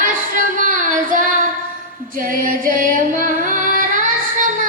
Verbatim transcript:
महाराष्ट्र माझा, जय जय महाराष्ट्र.